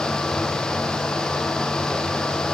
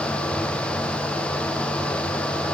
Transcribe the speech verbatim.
(no speech)